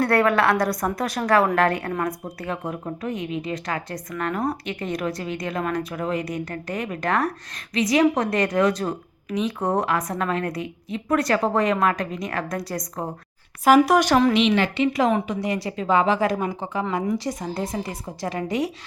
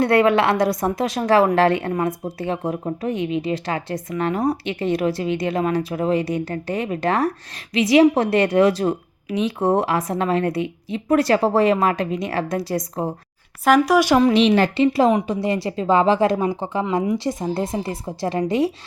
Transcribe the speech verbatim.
దయ వల్ల అందరూ సంతోషంగా ఉండాలి అని మనస్ఫూర్తిగా కోరుకుంటూ ఈ వీడియో స్టార్ట్ చేస్తున్నాను. ఇక ఈరోజు వీడియోలో మనం చూడబోయేది ఏంటంటే, బిడ్డ విజయం పొందే రోజు నీకు ఆసన్నమైనది. ఇప్పుడు చెప్పబోయే మాట విని అర్థం చేసుకో. సంతోషం నీ నట్టింట్లో ఉంటుంది అని చెప్పి బాబాగారు మనకు ఒక మంచి సందేశం తీసుకొచ్చారండి.